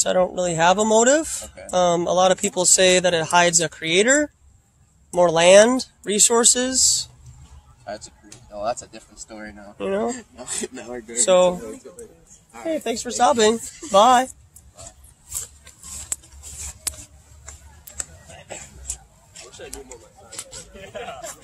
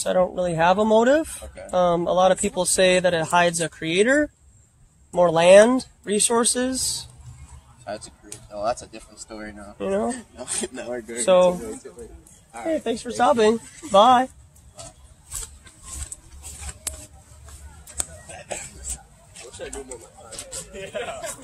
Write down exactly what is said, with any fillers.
I don't really have a motive. Okay. Um, a lot of people say that it hides a creator, more land, resources. That's a creator. Oh, that's a different story now. You know? no, now we're good. So, hey, right. thanks for stopping. Bye. I wish I knew more my time. Yeah.